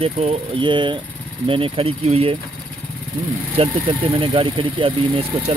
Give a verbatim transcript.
देखो ये मैंने खड़ी की हुई है, चलते चलते मैंने गाड़ी खड़ी की, अभी मैं इसको चला